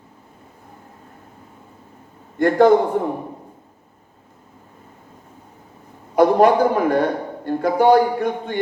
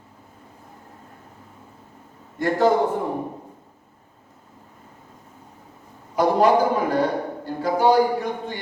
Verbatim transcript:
எட்டாவது வசனம், அது மாத்திரமல்ல, என் கர்த்தராகிய கிறிஸ்து